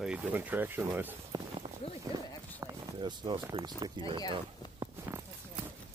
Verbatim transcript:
How you doing traction-wise? Really good, actually. Yeah, it smells pretty sticky uh, right yeah. now.